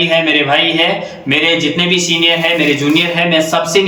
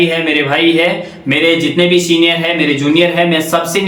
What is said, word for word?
है, मेरे भाई है, मेरे जितने भी सीनियर है, मेरे जूनियर है, मैं सबसे